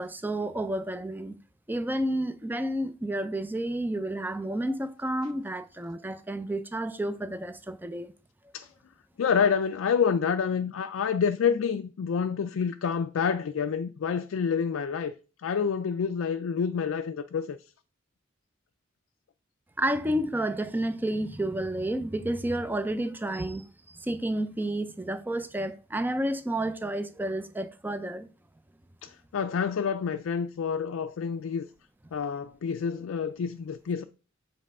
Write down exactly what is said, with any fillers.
so overwhelming. Even when you're busy, you will have moments of calm that uh, that can recharge you for the rest of the day. You're right. I mean, I want that. I mean, I, I definitely want to feel calm badly. I mean, while still living my life. I don't want to lose my lose my life in the process. I think uh, definitely you will live because you're already trying. Seeking peace is the first step, and every small choice builds it further. Uh, thanks a lot, my friend, for offering these uh, pieces, uh, these this piece